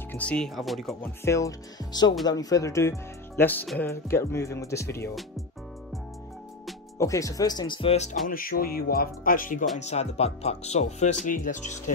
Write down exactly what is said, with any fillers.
You can see I've already got one filled. So without any further ado, let's uh, get moving with this video. Okay, so first things first, I want to show you what I've actually got inside the backpack. So firstly, let's just take